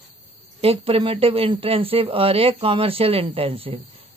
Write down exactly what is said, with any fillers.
एक primitive intensive और एक कॉमर्शियल इंटेंसिव।